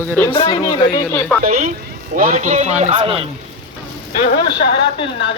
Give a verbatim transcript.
वगैरे सर्व काही गेलंय. भरपूर पाणीच पाणी.